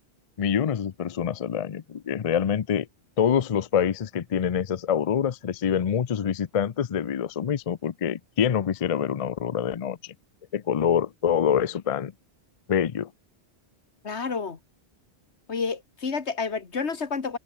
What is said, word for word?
millones de personas al año, porque realmente todos los países que tienen esas auroras reciben muchos visitantes debido a eso mismo, porque ¿quién no quisiera ver una aurora de noche? Ese color, todo eso tan bello. Claro. Oye, fíjate, a ver, yo no sé cuánto cuesta